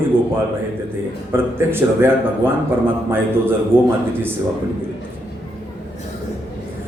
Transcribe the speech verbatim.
गोपाळ राहील ते प्रत्यक्ष हृदयात भगवान परमात्मा येतो जर गोमातेची सेवा पण केली.